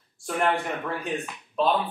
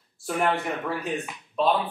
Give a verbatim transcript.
So now he's going to bring his bottom